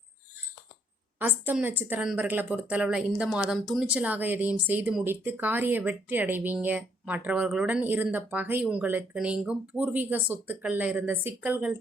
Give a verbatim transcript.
அஸ்தம் நட்சத்திர நண்பர்களை பொறுத்தளவில் இந்த மாதம் துணிச்சலாக எதையும் செய்து முடித்து காரிய வெற்றி அடைவீங்க. மற்றவர்களுடன் இருந்த பகை உங்களுக்கு நீங்கும். பூர்வீக சொத்துக்களில் இருந்த சிக்கல்கள்